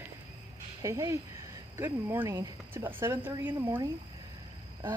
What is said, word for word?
Hey, hey, good morning. It's about seven thirty in the morning. Uh,